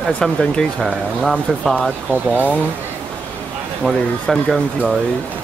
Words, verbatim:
喺深圳機場啱出發過磅，我哋新疆之旅。